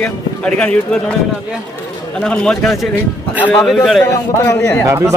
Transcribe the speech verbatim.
ᱟᱹᱰᱤᱜᱟᱱ ᱤᱭᱩᱴᱩᱵᱟᱨ ᱱᱚᱰᱮ ᱢᱮᱱᱟᱜ ᱯᱮᱭᱟ ᱚᱱᱟ ᱠᱷᱚᱱ ᱢᱚᱡᱽ ᱠᱟᱛᱷᱟ ᱪᱮᱫ ᱦᱩᱭᱩᱜ